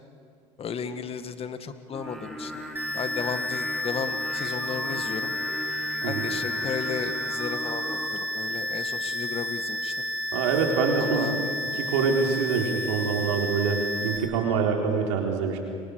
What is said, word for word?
Öyle İngiliz dizilerinde çok bulamadığım için. Ben devam, dizi- devam sezonlarını izliyorum. Ben de işte Koreli dizilere falan bakıyorum. Öyle en son Studio Grab'ı izlemiştim. Ha, evet, ben de son Ama iki Kore dizisi izlemiştim son zamanlarda, böyle intikamla alakalı bir tane izlemiştim.